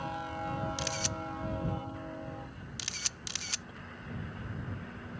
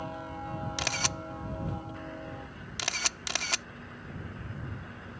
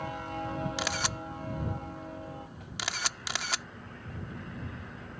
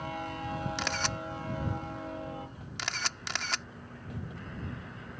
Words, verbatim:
(no speech)